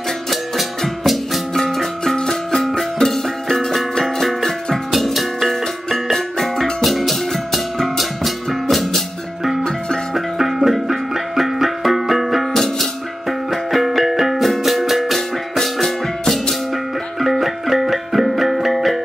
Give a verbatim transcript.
(no speech)